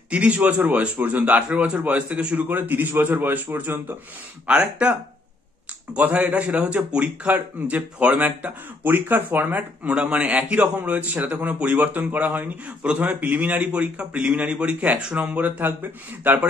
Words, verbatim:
তিরিশ বছর বয়স পর্যন্ত, আঠারো বছর বয়স থেকে শুরু করে তিরিশ বছর বয়স পর্যন্ত। আর একটা কথা এটা, সেটা হচ্ছে পরীক্ষার যে ফরম্যাটটা, পরীক্ষার ফরম্যাট মোটা মানে একই রকম রয়েছে, সেটাতে কোনো পরিবর্তন করা হয়নি। প্রথমে প্রিলিমিনারি পরীক্ষা, প্রিলিমিনারি পরীক্ষা একশো নম্বরের থাকবে, তারপরে